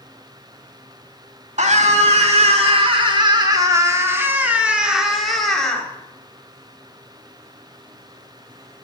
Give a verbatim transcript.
(no speech)